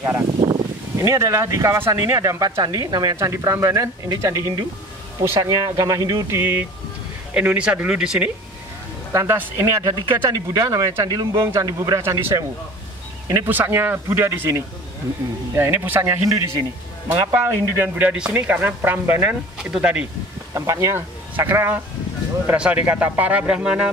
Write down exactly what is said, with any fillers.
Sekarang ini adalah di kawasan ini ada empat candi, namanya Candi Prambanan. Ini candi Hindu, pusatnya agama Hindu di Indonesia dulu di sini. Lantas ini ada tiga candi Buddha, namanya Candi Lumbung, Candi Bubrah, Candi Sewu. Ini pusatnya Buddha di sini. Ya, ini pusatnya Hindu di sini. Mengapa Hindu dan Buddha di sini? Karena Prambanan itu tadi tempatnya sakral, berasal dari kata para brahmana.